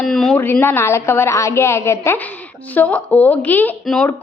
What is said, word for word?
ಒಂದು ಮೂರರಿಂದ ನಾಲ್ಕು ಅವರ್ ಆಗೇ ಆಗುತ್ತೆ. ಸೊ ಹೋಗಿ ನೋಡ್ಕೊಂಡು